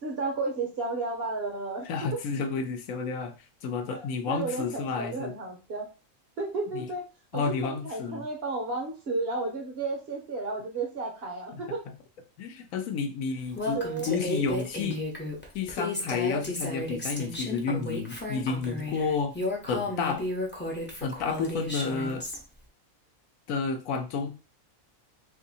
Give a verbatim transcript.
制造过一些笑料罢了。啊，制造过一些笑料啊？怎么的？你忘词是吗？还是？很好笑。对对对对。哦，你忘词。他会帮我忘词，然后我就直接谢谢，然后我就直接下台啊。但是你你你你勇气去上台要去参加比赛，你其实就赢，已经赢过很大很大部分的的观众。